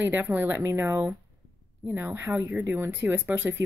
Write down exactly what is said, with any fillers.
definitely let me know, you know, how you're doing too, especially if you